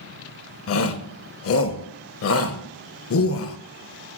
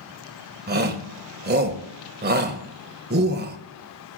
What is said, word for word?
Ah, oh, ah, ooh, ah.